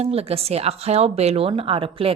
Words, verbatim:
lagase akhayaw belon ara plek